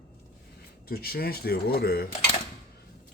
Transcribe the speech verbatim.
to change the rudder